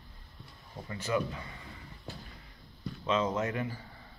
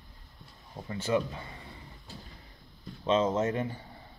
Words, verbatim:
Opens up a lot of light in.